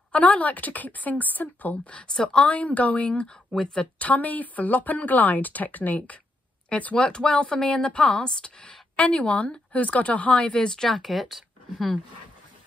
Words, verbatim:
And I like to keep things simple, so I'm going with the tummy flop and glide technique. It's worked well for me in the past. Anyone who's got a high-vis jacket